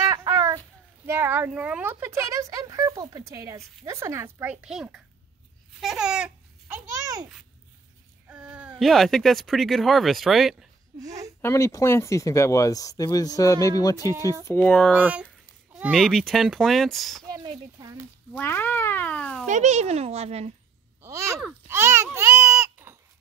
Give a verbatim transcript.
There are there are normal potatoes and purple potatoes. This one has bright pink. Again. Uh, yeah, I think that's pretty good harvest, right? Mm-hmm. How many plants do you think that was? It was uh, maybe one, two, three, four, yeah. maybe ten plants? Yeah, maybe ten. Wow. Maybe even eleven. Yeah.